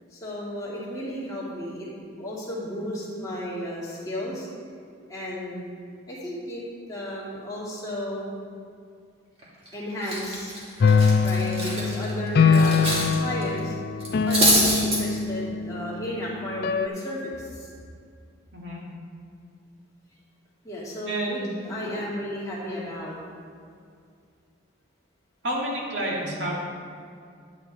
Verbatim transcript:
So uh, it really helped me. It also boosts my uh, skills, and I think it um, also enhance, right? Because other uh, clients are also interested uh, in acquiring my service. Yeah, so which And I am really happy about. how many clients have you?